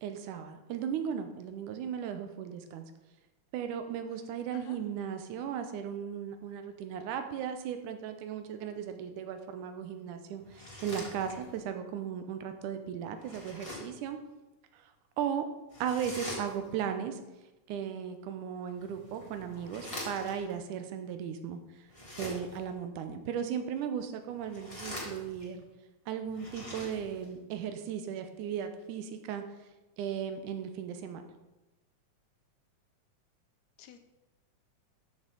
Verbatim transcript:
el sábado. El domingo no, el domingo sí me lo dejo full descanso. Pero me gusta ir al Ajá. gimnasio, hacer un- una rutina rápida. Si de pronto no tengo muchas ganas de salir, de igual forma hago gimnasio en la casa, pues hago como un, un rato de pilates, hago ejercicio. O a veces hago planes eh, como en grupo con amigos para ir a hacer senderismo eh, a la montaña. Pero siempre me gusta como al menos incluir algún tipo de ejercicio, de actividad física eh, en el fin de semana. Sí,